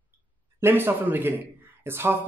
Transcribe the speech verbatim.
Let me start from the beginning. It's half